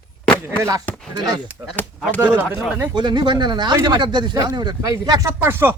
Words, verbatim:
এই লাস্ট এটা এই কইলে নি বান্না না আমি কাট দিয়ে দিছি আমি কাট একশো পাঁচশো